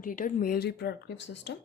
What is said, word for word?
Male reproductive system.